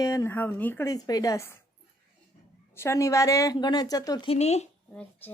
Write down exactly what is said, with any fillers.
હાવ નીકળી જ પડ્યા. શનિવારે ગણેશ ચતુર્થીની